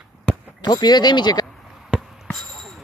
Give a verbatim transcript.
Top yere değmeyecek.